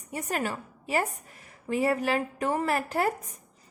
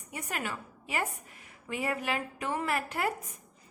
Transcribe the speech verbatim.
Yes or no? Yes, we have learned two methods.